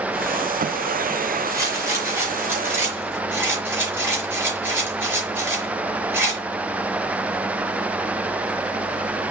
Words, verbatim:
(no speech)